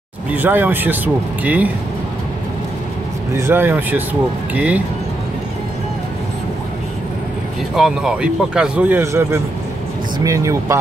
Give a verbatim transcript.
Zbliżają się słupki. Zbliżają się słupki. I on, o, i pokazuje, żebym zmienił pas.